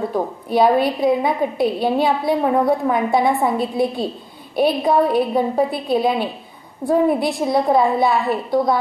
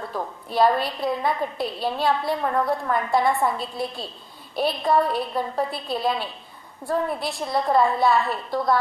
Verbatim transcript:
करतो। यावेळी प्रेरणा कट्टे यांनी आपले मनोगत मांडताना सांगितले की एक गाव एक गणपती केल्याने जो निधी शिल्लक राहिला आहे तो गाव